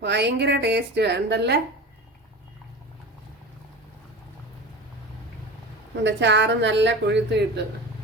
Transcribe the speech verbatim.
ഭയങ്കര ടേസ്റ്റ് ഉണ്ടല്ലേ. ചാറ് നല്ല കൊഴുത്ത് കിട്ടും.